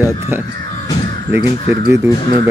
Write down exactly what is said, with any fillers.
जाता है, लेकिन फिर भी धूप में